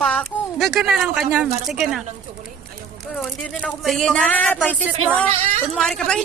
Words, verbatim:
pa ako. Gaganahan ka niya. Sige na. Pero hindi rin ako may sige na, pagsis mo. Kunwari ka ba?